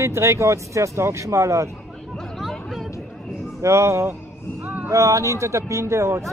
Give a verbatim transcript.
Den Träger hat es zuerst angeschmallert. Ja, ja, einen hinter der Binde hat es.